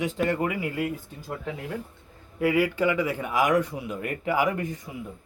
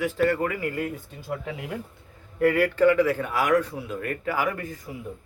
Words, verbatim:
পঞ্চাশ টাকা করে নিলেই স্ক্রিনশটটা নেবেন। এই রেড কালারটা দেখেন আরও সুন্দর, রেডটা আরও বেশি সুন্দর।